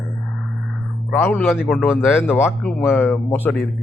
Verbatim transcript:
ராகுல் காந்தி கொண்டு வந்த இந்த வாக்கு மோசடி இருக்கு,